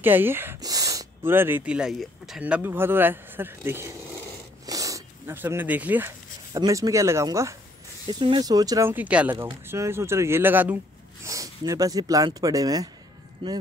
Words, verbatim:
क्या ये पूरा रेतीला ही है, ठंडा भी बहुत हो रहा है सर। देखिए आप सबने देख लिया। अब मैं इसमें क्या लगाऊंगा, इसमें मैं सोच रहा हूँ कि क्या लगाऊँ। इसमें मैं सोच रहा हूँ ये लगा दूँ, मेरे पास ये प्लांट पड़े हुए हैं, मैं